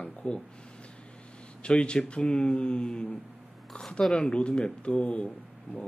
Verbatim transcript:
않고 저희 제품 커다란 로드맵도 뭐